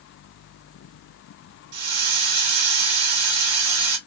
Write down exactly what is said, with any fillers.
(no speech)